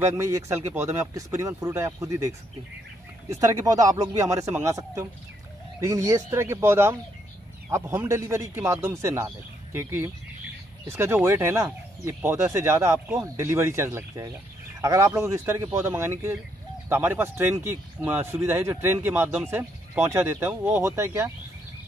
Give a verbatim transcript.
Bag में एक साल के पौधे में आप किस परिमाण फ्रूट है आप खुद ही देख सकते हैं। इस तरह के पौधा आप लोग भी हमारे से मंगा सकते हो, लेकिन ये इस तरह के पौधा आप होम डिलीवरी के माध्यम से ना लें, क्योंकि इसका जो वेट है ना ये पौधा से ज़्यादा आपको डिलीवरी चार्ज लग जाएगा। अगर आप लोगों को इस तरह के पौधा मंगाने के तो हमारे पास ट्रेन की सुविधा है, जो ट्रेन के माध्यम से पहुंचा देता है। वो होता है क्या,